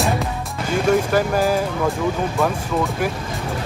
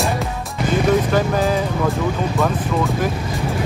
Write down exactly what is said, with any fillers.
जी तो इस टाइम मैं मौजूद हूँ बंस रोड पे